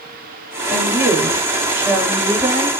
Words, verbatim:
And you, shall you go?